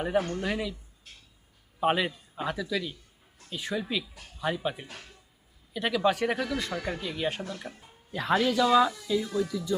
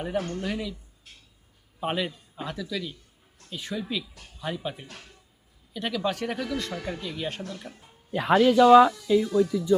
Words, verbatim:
পালেরা মূল্যহীন এই পালের হাতে তৈরি এই শৈল্পিক হাঁড়ি পাতিল, এটাকে বাঁচিয়ে রাখার জন্য সরকারকে এগিয়ে আসা দরকার। এই হারিয়ে যাওয়া এই ঐতিহ্য